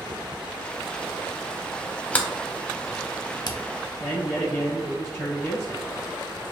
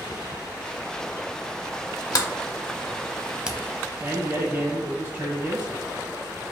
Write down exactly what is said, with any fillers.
And yet again, it was turned against him.